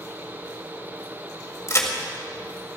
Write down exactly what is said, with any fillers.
(no speech)